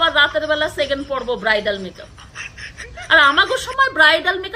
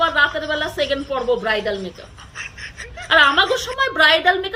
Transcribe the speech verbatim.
রাতের বেলা সেকেন্ড পর্ব bridal makeup. আর আমাদের সময় ব্রাইডাল মেকআপ